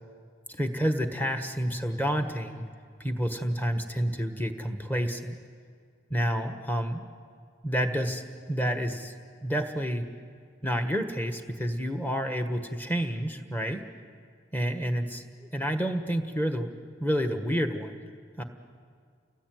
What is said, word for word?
because the task seems so daunting, people sometimes tend to get complacent. Now, um, that does that is definitely not your case because you are able to change, right? And, and it's and I don't think you're the really the weird one. Uh,